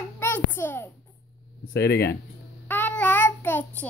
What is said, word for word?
bitches. Say it again. I love bitches.